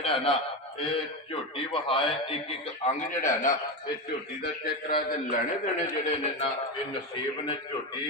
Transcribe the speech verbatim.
ਜਿਹੜਾ ਨਾ ਇਹ ਝੋਟੀ ਵਹਾਏ ਇੱਕ ਇੱਕ ਅੰਗ ਜਿਹੜਾ ਨਾ ਇਹ ਝੋਟੀ ਦਾ ਚੈੱਕ ਕਰਾ ਤੇ ਲੈਣੇ ਦੇਣੇ ਜਿਹੜੇ ਨੇ ਨਾ ਇਹ ਨਸੀਬ ਨੇ ਝੋਟੀ